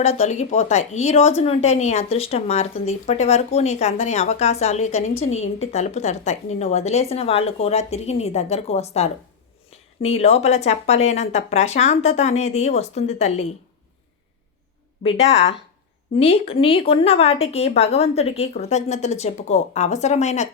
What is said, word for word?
కూడా తొలగిపోతాయి. ఈ రోజు నుండే నీ అదృష్టం మారుతుంది. ఇప్పటి వరకు నీకు అందని అవకాశాలు ఇక నుంచి నీ ఇంటి తలుపు తడతాయి. నిన్ను వదిలేసిన వాళ్ళు కూడా తిరిగి నీ దగ్గరకు వస్తారు. నీ లోపల చెప్పలేనంత ప్రశాంతత అనేది వస్తుంది తల్లి. బిడ్డ, నీ నీకున్న వాటికి భగవంతుడికి కృతజ్ఞతలు చెప్పుకో. అవసరమైన